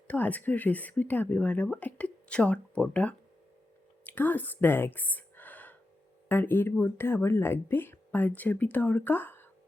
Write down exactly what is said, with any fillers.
তো আজকের রেসিপিটা আমি বানাবো একটা চটপটা স্ন্যাক্স। আর এর মধ্যে আমার লাগবে পাঞ্জাবি তড়কা,